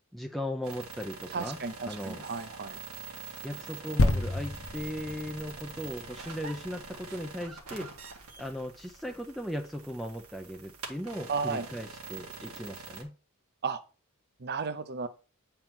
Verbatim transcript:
時間を守ったりとか、確かにあ確かに。の、はいはい。約束を守る相手のことを、こう信頼を失ったことに対して、あの、小さいことでも約束を守ってあげるっていうのを繰りはい。返していきましたね。あ、なるほどな。